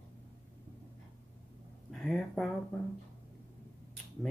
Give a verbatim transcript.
half hour,